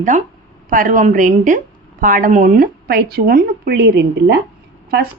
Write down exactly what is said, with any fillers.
தான் பருவம் ரெண்டு பாடம் ஒன்று பயிற்சி ஒன்று புள்ளி ரெண்டில் ஃபஸ்ட்